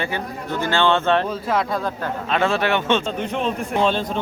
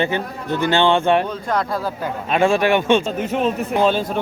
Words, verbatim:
দেখেন যদি নেওয়া যায় বলছে আট হাজার টাকা আট হাজার টাকা বলছে দুইশো বলতেছে।